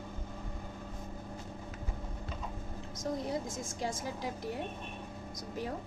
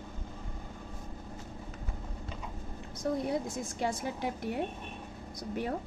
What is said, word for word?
So here this is Castellet type T I. So beer.